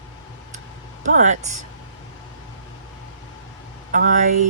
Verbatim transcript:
But I